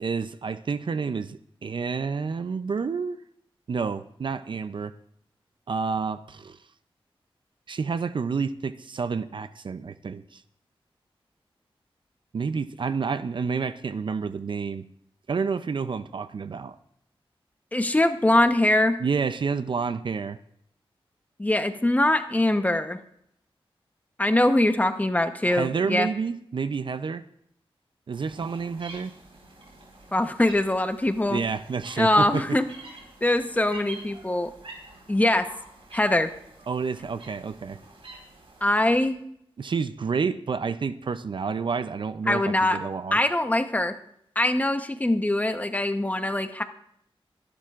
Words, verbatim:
is I think her name is Amber. No, not Amber. Uh, she has like a really thick Southern accent, I think. Maybe I'm not, maybe I can't remember the name. I don't know if you know who I'm talking about. Does she have blonde hair? Yeah, she has blonde hair. Yeah, it's not Amber. I know who you're talking about too. Heather, yeah. maybe? Maybe Heather? Is there someone named Heather? Probably. There's a lot of people. Yeah, that's true. Um, there's so many people. Yes, Heather. Oh, it is? Okay, okay. I... She's great, but I think personality-wise, I don't know I would if I not. Get along. I don't like her. I know she can do it. Like, I want to, like, have